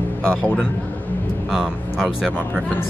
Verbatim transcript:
uh, Holden. Um, I obviously have my preference